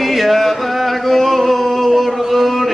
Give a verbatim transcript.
Ya